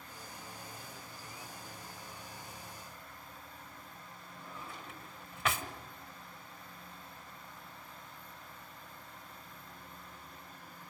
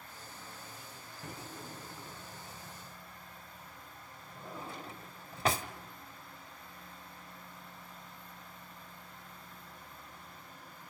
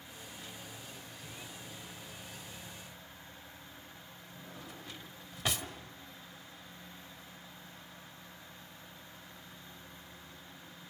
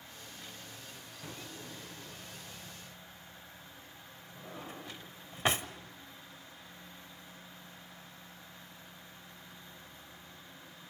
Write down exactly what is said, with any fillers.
(no speech)